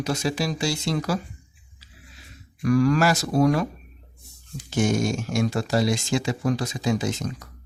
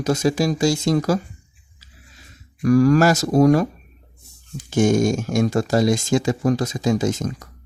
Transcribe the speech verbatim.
punto setenta y cinco más uno, que en total es siete punto setenta y cinco.